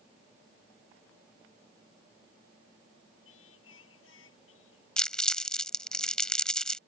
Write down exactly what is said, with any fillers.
(no speech)